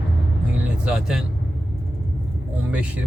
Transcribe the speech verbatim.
Millet zaten on beş yirmi